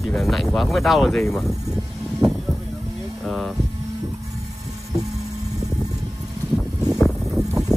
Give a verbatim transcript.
Chỉ là lạnh quá không biết đau là gì mà. À.